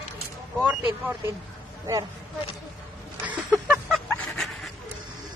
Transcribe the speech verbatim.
fourteen, fourteen. Where?